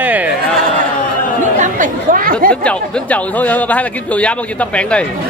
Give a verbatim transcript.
À, tính chậu tính chậu thôi, hay là kim chùa giáp không chị tóc bẹn đây.